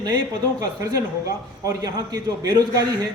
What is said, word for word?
नए पदों का सृजन होगा और यहाँ की जो बेरोजगारी है